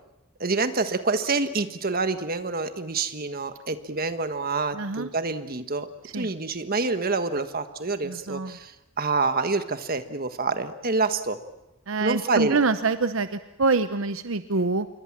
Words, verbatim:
Diventa se qua se i titolari ti vengono i vicino e ti vengono a Ah-ah. puntare il dito e tu Sì. gli dici: "Ma io il mio lavoro lo faccio, io resto Lo-so. a io il caffè devo fare", e là sto. Eh, Non il fare il problema sai cos'è? Che poi, come dicevi tu